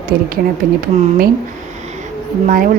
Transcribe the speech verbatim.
എത്തിയിരിക്കുകയാണ്. പിന്നെ ഇപ്പം ഉമ്മയും ഉമ്മാനെ